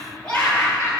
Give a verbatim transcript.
(no speech)